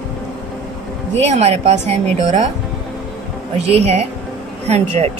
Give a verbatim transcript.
ये हमारे पास है मेडोरा और ये है हंड्रेड।